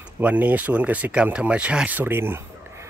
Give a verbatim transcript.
วันนี้ศูนย์กสิกรรมธรรมชาติสุรินทร์